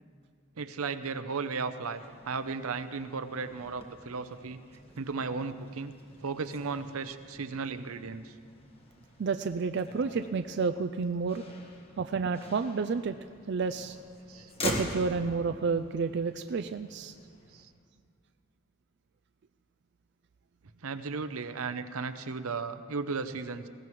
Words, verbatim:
It's like their whole way of life. I have been trying to incorporate more of the philosophy into my own cooking, focusing on fresh seasonal ingredients. That's a great approach. It makes uh, cooking more of an art form, doesn't it? Less of a chore and more of a creative expressions. Absolutely, and it connects you the you to the seasons.